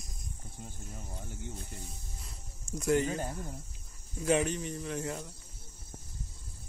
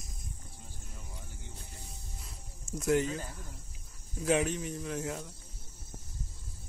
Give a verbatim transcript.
सही है गाड़ी में मेरा ख्याल है।